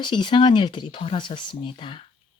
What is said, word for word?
이상한 일들이 벌어졌습니다.